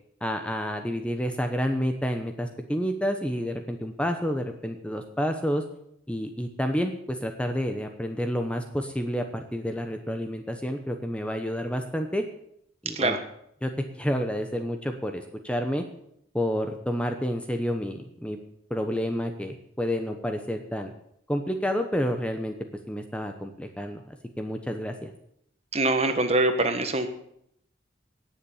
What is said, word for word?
a a dividir esa gran meta en metas pequeñitas y de repente un paso, de repente dos pasos, y y también, pues, tratar de de aprender lo más posible a partir de la retroalimentación, creo que me va a ayudar bastante. Y bueno, Claro. yo te quiero agradecer mucho por escucharme, por tomarte en serio mi mi problema, que puede no parecer tan complicado, pero realmente, pues, sí me estaba acomplejando. Así que muchas gracias. No, al contrario, para mí es un